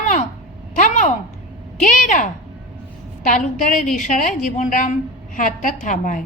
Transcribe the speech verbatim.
থামাও থামাও, কে এরা? তালুকদারের ইশারায় জীবনরাম হাতটা থামায়।